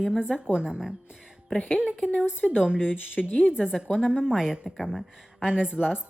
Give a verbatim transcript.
своїми законами. Прихильники не усвідомлюють, що діють за законами маятниками, а не з власної